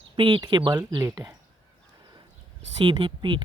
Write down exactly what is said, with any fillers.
पीठ के बल लेटें, सीधे पीठ